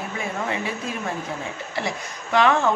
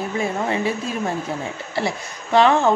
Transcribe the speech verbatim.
Enable ചെയ്യണോ വേണ്ടത് തീരുമാനിക്കാനായിട്ട് അല്ലേ. അപ്പോൾ ആ